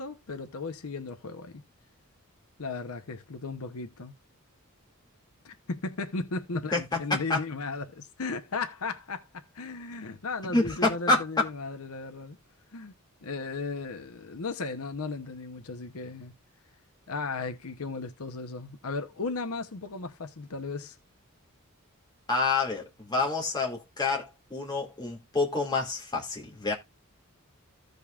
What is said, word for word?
pero te voy siguiendo el juego ahí. La verdad que exploté un poquito. No lo entendí ni madres. No, no, sí, sí, no lo entendí ni madres, la verdad. Eh, no sé, no, no lo entendí mucho, así que... Ay, qué, qué molestoso eso. A ver, una más, un poco más fácil tal vez. A ver, vamos a buscar uno un poco más fácil. Vean.